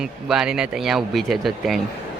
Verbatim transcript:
બારીને અહીંયા ઊભી છે જો તેણી